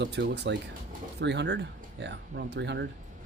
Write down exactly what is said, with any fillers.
Up to, it looks like three hundred. Yeah, around three hundred.